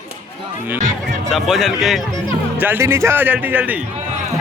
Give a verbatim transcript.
सब भोजन के जल्दी नीचे आओ, जल्दी जल्दी।